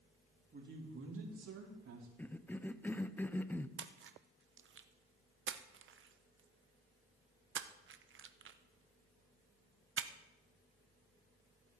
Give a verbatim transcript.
Were you wounded, sir? Asked.